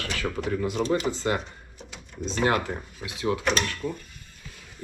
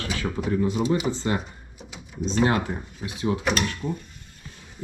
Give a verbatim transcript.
що потрібно зробити, це зняти ось цю от кришку.